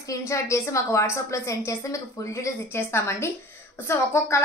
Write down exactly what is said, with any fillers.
Screen shot చేసి మాకు వాట్సాప్లో సెండ్ చేస్తే మీకు ఫుల్ డీటెయిల్స్ ఇచ్చేస్తామండి. సో ఒక్కొక్క